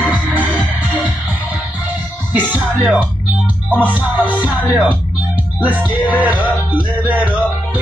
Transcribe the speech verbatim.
살려, 어머 사람 살려. Let's give it up, live it up.